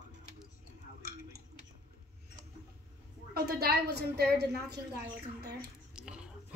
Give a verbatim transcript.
Oh, the guy wasn't there. The knocking guy wasn't there.